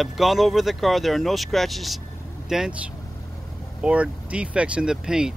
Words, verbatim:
I've gone over the car. There are no scratches, dents, or defects in the paint.